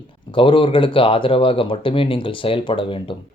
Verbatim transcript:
கௌரவர்களுக்கு ஆதரவாக மட்டுமே நீங்கள் செயல்பட வேண்டும்.